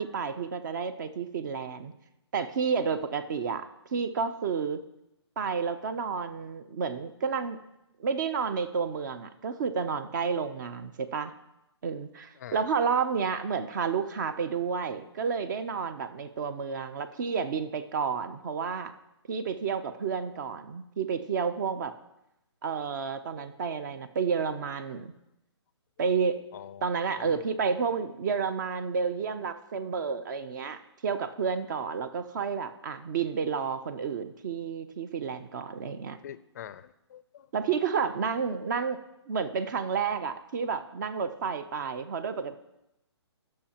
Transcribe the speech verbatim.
พี่ไปพี่ก็จะได้ไปที่ฟินแลนด์แต่พี่อะโดยปกติอะพี่ก็คือไปแล้วก็นอนเหมือนก็นั่งไม่ได้นอนในตัวเมืองอะก็คือจะนอนใกล้โรงงานใช่ปะเออแล้วพออ่ารอบเนี้ยเหมือนพาลูกค้าไปด้วยก็เลยได้นอนแบบในตัวเมืองแล้วพี่อ่ะบินไปก่อนเพราะว่าพี่ไปเที่ยวกับเพื่อนก่อนพี่ไปเที่ยวพวกแบบเออตอนนั้นไปอะไรนะไปเยอรมันไปอ๋อตอนนั้นอะเออพี่ไปพวกเยอรมันเบลเยียมลักเซมเบิร์กอะไรอย่างเงี้ยเที่ยวกับเพื่อนก่อนแล้วก็ค่อยแบบอ่ะบินไปรอคนอื่นที่ที่ฟินแลนด์ก่อนอะไรอย่างเงี้ย พี่อ่าแล้วพี่ก็แบบนั่งนั่งเหมือนเป็นครั้งแรกอะที่แบบนั่งรถไฟไปเพราะด้วยปกติ